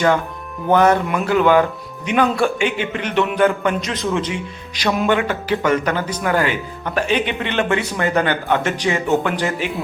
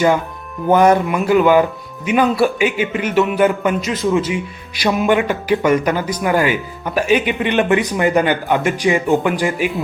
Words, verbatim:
वार मंगळवार दिनांक एक एप्रिल दोन हजार पंचवीस रोजी शंभर टक्के पलताना दिसणार आहे. आता एक एप्रिलला बरीच मैदानात आदतची आहेत, ओपनचे आहेत, एक